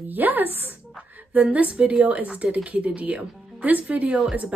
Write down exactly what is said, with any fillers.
Yes, then this video is dedicated to you. This video is about